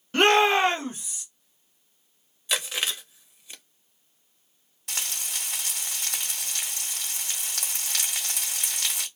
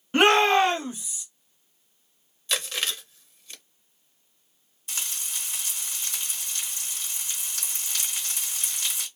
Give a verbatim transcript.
Loose!